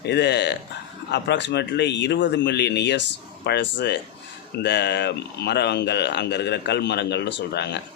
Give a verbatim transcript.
இது அப்ராக்சிமேட்லி இருபது million years பழசு இந்த மரங்கள், அங்கே இருக்கிற கல் மரங்கள்னு சொல்கிறாங்க.